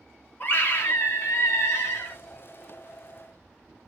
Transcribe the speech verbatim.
(no speech)